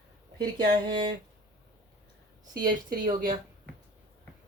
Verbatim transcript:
फिर क्या है सी एच थ्री हो गया,